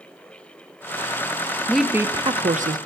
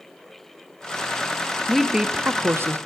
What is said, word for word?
We beat a horse.